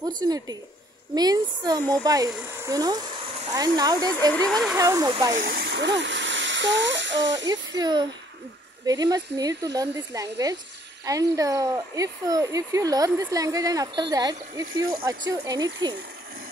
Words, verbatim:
opportunity means uh, mobile, you know, and nowadays everyone have mobile, you know. So uh, if uh, very much need to learn this language, and uh, if uh, if you learn this language and after that if you achieve anything,